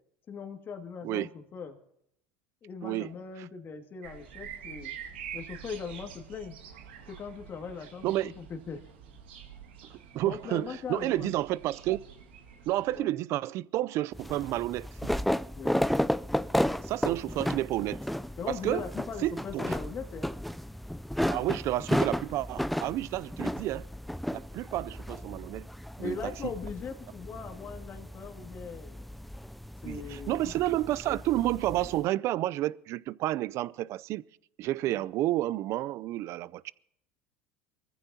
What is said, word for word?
Sinon, tu as besoin d'acheter un Oui, chauffeur. Il va oui. jamais te verser la recette. Les chauffeurs également se plaignent. C'est quand tu travailles là, quand non, mais... faut péter. Non, ils le disent en fait parce que... Non, en fait, ils le disent parce qu'ils tombent sur un chauffeur malhonnête. Oui. Ça, c'est un chauffeur qui n'est pas honnête. Mais parce que... Si... Ah oui, je te rassure, la plupart... Ah oui, je te le dis, hein. La plupart des chauffeurs sont malhonnêtes. Et là, ils sont obligés pour pouvoir avoir un gagne-pain ou bien... Oui. Non, mais ce n'est même pas ça. Tout le monde peut avoir son gagne-pain. Moi, je, vais, je te prends un exemple très facile. J'ai fait en gros un moment où la, la voiture